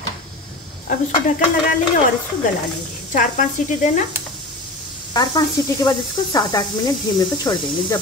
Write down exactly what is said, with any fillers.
अब इसको ढक्कन लगा लेंगे और इसको गला लेंगे। चार पांच सीटी देना। चार पांच सीटी के बाद इसको सात आठ मिनट धीमे पे छोड़ देंगे। जब